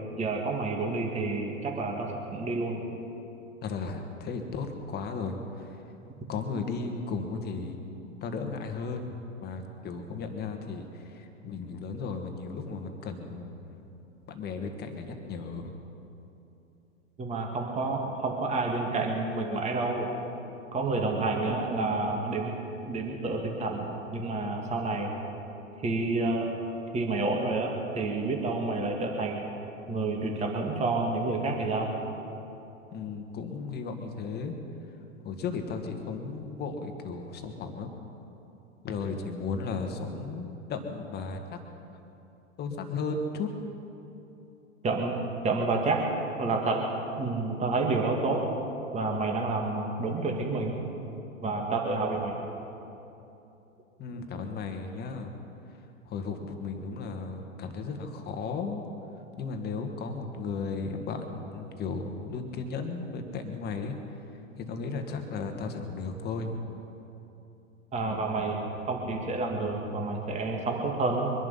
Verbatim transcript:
Giờ có mày rủ đi thì chắc là tao cũng đi luôn. À, thế thì tốt quá rồi. Có người đi cùng thì tao đỡ ngại hơn. Mà kiểu công nhận nha, thì mình, mình lớn rồi và nhiều lúc mà vẫn cần bạn bè bên cạnh để nhắc nhở. Nhưng mà không có không có ai bên cạnh mình mãi đâu. Có người đồng hành á là điểm điểm tựa tinh thần, nhưng mà sau này khi ờ, khi mày ổn rồi á thì biết đâu mày lại trở thành người truyền cảm hứng cho những người khác thì sao? Ừ, cũng hy vọng như thế. Hồi trước thì tao chỉ sống vội kiểu sống phòng lắm. Giờ thì chỉ muốn là sống đậm và chắc, sâu sắc hơn chút. Chậm chậm và chắc là thật. Ừ, tao thấy điều đó tốt và mày đang làm đúng cho chính mình, và tao tự hào về mày. Ừ, cảm ơn mày nhá. Hồi phục một mình đúng là cảm thấy rất là khó. Nhưng mà nếu có một người bạn kiểu luôn kiên nhẫn bên cạnh như mày ấy, thì tao nghĩ là chắc là tao sẽ làm được thôi. À, và mày không chỉ sẽ làm được mà mày sẽ sống tốt hơn đó.